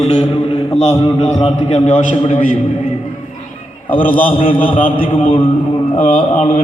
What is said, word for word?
അള്ളാഹുവിനോട് പ്രാർത്ഥിക്കാൻ വേണ്ടി ആവശ്യപ്പെടുകയും അവർ അള്ളാഹുവിനോട് പ്രാർത്ഥിക്കുമ്പോൾ ആളുകൾ